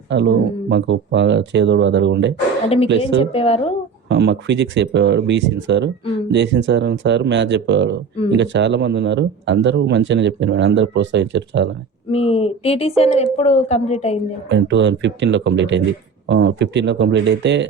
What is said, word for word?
వాళ్ళు మాకు బాగా చేదోడు అదరుగుండే. ప్లస్ మాకు ఫిజిక్స్ చెప్పేవాడు బీసీన్ సార్, జయసిన్ సార్ సార్ మ్యాథ్స్ చెప్పేవాడు. ఇంకా చాలా మంది ఉన్నారు, అందరూ మంచిగానే చెప్పారు, అందరూ ప్రోత్సహించారు చాలా. మీ టీటీసీ అనేది ఎప్పుడు కంప్లీట్ అయింది? టూ థౌసండ్ ఫిఫ్టీన్ లో కంప్లీట్ అయింది. ఫిఫ్టీన్ లో కంప్లీట్ అయితే